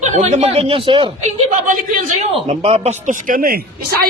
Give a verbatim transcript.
Huwag naman ganyan, sir. Eh, hindi babalik ko yan sa'yo. Nambabastos ka na eh. Isa